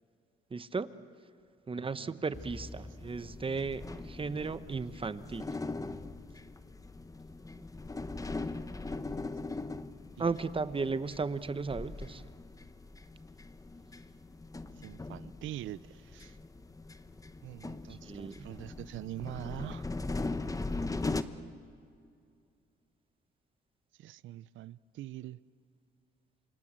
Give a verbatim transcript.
¿Listo? Una super pista. Es de género infantil. Aunque también le gusta mucho a los adultos. Infantil. Entonces, Y de pronto es que sea animada. Si es infantil.